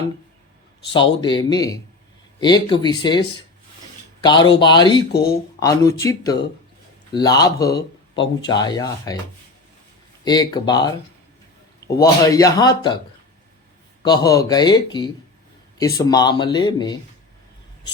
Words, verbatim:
सौदे में एक विशेष कारोबारी को अनुचित लाभ पहुंचाया है। एक बार वह यहाँ तक कह गए कि इस मामले में